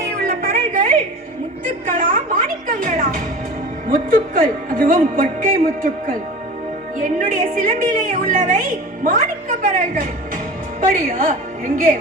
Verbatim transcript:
உள்ள பறவைகள் முத்துக்களா மாணிக்கங்களா? முத்துக்கள், அதுவும் கொற்கை முத்துக்கள். என்னுடைய சிலம்பிலே உள்ளவை மாணிக்க பறவைகள். அப்படியா? எங்கே?